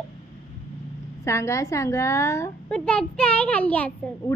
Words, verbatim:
सांगा सांगा. उडदाची डाळ खाल्ली असं.